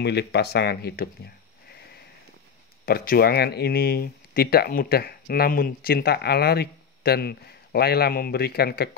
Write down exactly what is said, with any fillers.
memilih pasangan hidupnya. Perjuangan ini tidak mudah, namun cinta Alaric dan Layla memberikan kekuatan